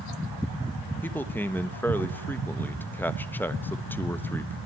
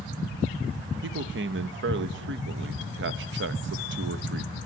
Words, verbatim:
People came in fairly frequently to cash checks of two or three